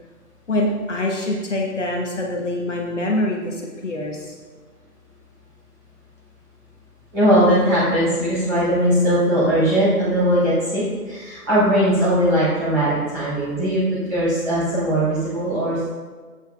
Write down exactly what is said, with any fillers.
When I should take them, suddenly my memory disappears. Yeah, well, that happens because vitamins still feel urgent until we get sick. Our brains only like dramatic timing. Do you put yours uh, somewhere visible or